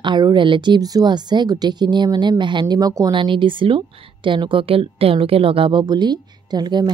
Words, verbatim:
আৰু ৰিলেটিভছো আছে গোটেইখিনিয়ে মানে মেহেন্দি মই কোন আনি দিছিলোঁ তেওঁলোককে তেওঁলোকে লগাব বুলি তেওঁলোকে